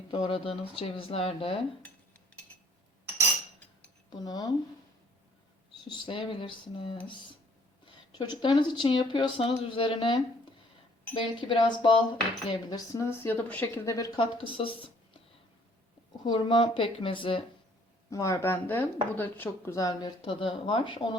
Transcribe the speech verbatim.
Doğradığınız cevizlerle bunu süsleyebilirsiniz. Çocuklarınız için yapıyorsanız üzerine belki biraz bal ekleyebilirsiniz. Ya da bu şekilde bir katkısız hurma pekmezi var bende. Bu da çok güzel bir tadı var. Onu